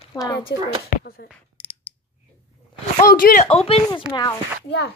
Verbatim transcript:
Wow. Yeah, toothbrush. Okay. Oh, dude, it opens its mouth. Yeah.